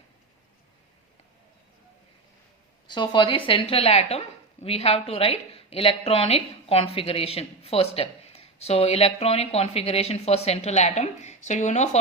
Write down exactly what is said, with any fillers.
So for the central atom, we have to write electronic configuration, first step. So electronic configuration for central atom. So you know for